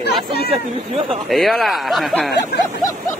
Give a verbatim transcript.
Iyalah.